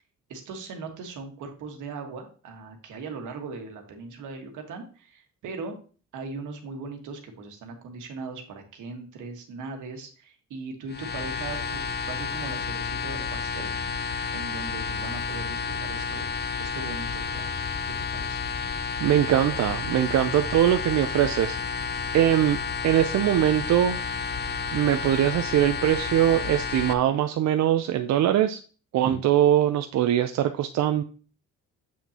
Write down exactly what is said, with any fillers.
Estos cenotes son cuerpos de agua ah, que hay a lo largo de la península de Yucatán, pero hay unos muy bonitos que pues están acondicionados para que entres, nades y tú y tu pareja pues va a ser como la cerecita del pastel, en donde pues, van a poder disfrutar esto, esto bonito que hay. ¿Qué te parece? Me encanta, me encanta todo lo que me ofreces. Em, en este momento, ¿me podrías decir el precio estimado más o menos en dólares? ¿Cuánto nos podría estar costando?